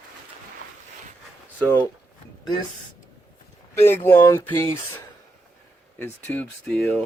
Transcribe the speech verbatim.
So this big long piece is tube steel.